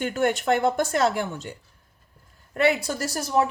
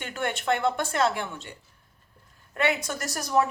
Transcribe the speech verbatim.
C to H five वापस से आ गया मुझे, right. So this is what